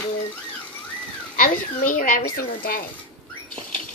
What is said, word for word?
I wish you could meet here every single day.